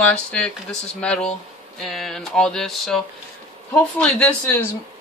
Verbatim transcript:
plastic, this is metal, and all this. So hopefully this is